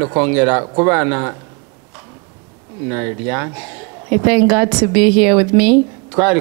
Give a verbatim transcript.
kongera kubana na Liliane. I thank God to be here with me.